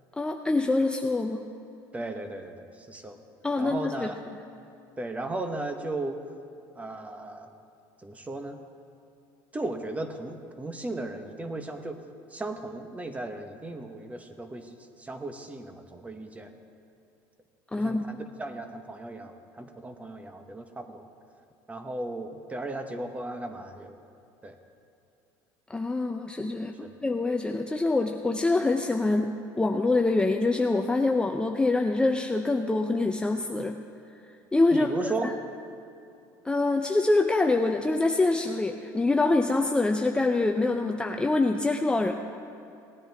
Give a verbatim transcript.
哦，哎，你说是苏俄吗？对对对对对，是 Seoul。哦，然那后呢，那确实。对，然后呢就呃怎么说呢？就我觉得同同性的人一定会相就相同内在的人，一定某一个时刻会相互吸引的嘛，总会遇见，就像啊，谈对象一样，谈朋友一样，谈普通朋友一样，我觉得都差不多。然后对，而且他结过婚啊，干嘛就对，哦，是这样。是对，我也觉得，就是我我其实很喜欢网络的一个原因，就是因为我发现网络可以让你认识更多和你很相似的人，因为比就如说，嗯、呃其实就是概率问题，就是在现实里，你遇到和你相似的人，其实概率没有那么大，因为你接触到人，